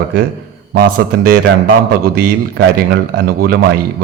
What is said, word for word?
മാസത്തിൻ്റെ രണ്ടാം പകുതിയിൽ കാര്യങ്ങൾ അനുകൂലമായി